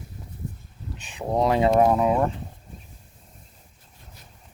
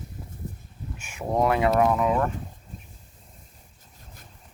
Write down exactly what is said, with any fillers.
Sling her on over.